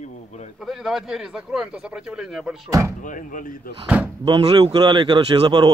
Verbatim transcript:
Подожди, давай двери закроем, то сопротивление большое. Два инвалида. Бомжи украли, короче, Запорожье.